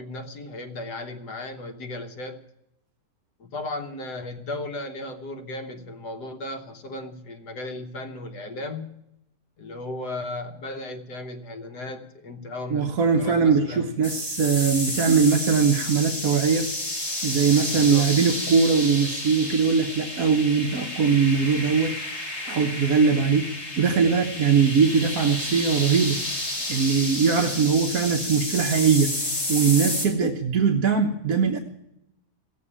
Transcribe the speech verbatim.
نفسي هيبدأ يعالج معاه ويديه جلسات. وطبعا الدولة ليها دور جامد في الموضوع ده، خاصة في المجال الفن والإعلام، اللي هو بدأت تعمل إعلانات. أنت أول ما مؤخرا تتخرج فعلا مثلا بتشوف ناس آه، بتعمل مثلا حملات توعية، زي مثلا بالظبط لاعبين الكورة والممثلين وكده، يقول لك لا وانت اقوى من الموضوع دوت، حاول تتغلب عليه. وده خلي بالك يعني بيدي دفعة نفسية رهيبة، ان يعرف ان هو فعلا في مشكلة حقيقية والناس تبدأ تديله الدعم ده من